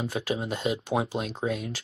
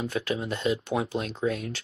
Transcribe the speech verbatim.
Victim in the head point-blank range.